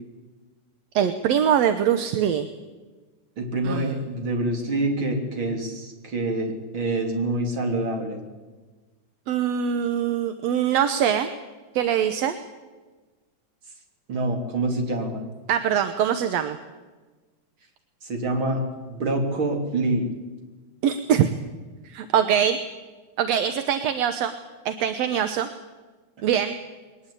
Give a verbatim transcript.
El primo de Bruce Lee. El primo de, Mm, de Bruce Lee que, que es, que es muy saludable. mm, no sé. ¿Qué le dice? No, ¿cómo se llama? Ah, perdón, ¿cómo se llama? Se llama brócoli. Ok, ok, ese está ingenioso, está ingenioso. Bien.